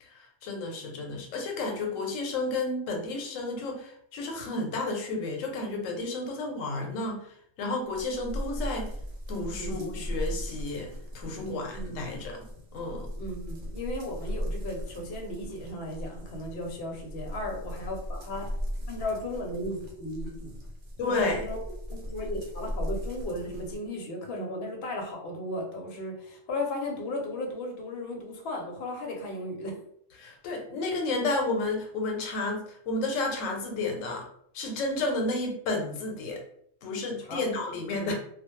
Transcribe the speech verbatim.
真的是真的是，而且感觉国际生跟本地生就就是很大的区别，就感觉本地生都在玩儿呢，然后国际生都在读书、学习、图书馆嗯待着。嗯，嗯嗯，因为我们有这个，首先理解上来讲，可能就要需要时间；二，我还要把它按照中文的意思理解。就是我那时对，候我也查了好多中国的什么经济学课程，我那时候带了好多，都是后来发现读着读着读着读着容易读串，我后来还得看英语的。对，那个年代我们我们查我们都是要查字典的，是真正的那一本字典，不是电查，脑里面的。